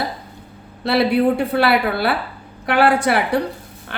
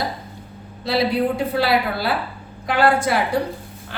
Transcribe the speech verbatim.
നല്ല ബ്യൂട്ടിഫുൾ ആയിട്ടുള്ള കളർ ചാർട്ടും